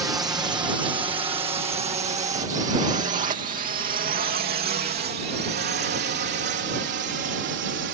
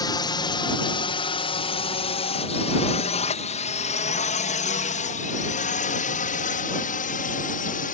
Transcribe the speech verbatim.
(no speech)